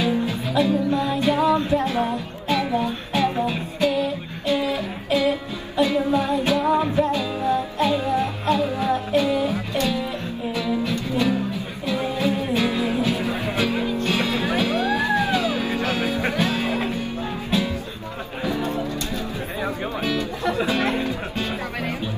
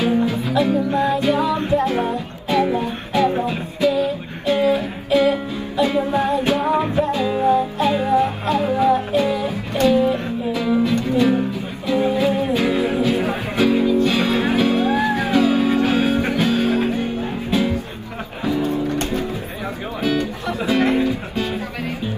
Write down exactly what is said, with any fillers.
under my umbrella, ella, ella, eh, eh, eh, under my umbrella, ella, ella, eh, eh, eh, eh, eh. Hey, how's it going?